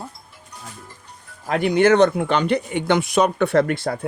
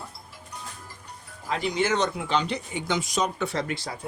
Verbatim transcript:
આ જે મિરર વર્કનું કામ છે એકદમ સોફ્ટ ફેબ્રિક સાથે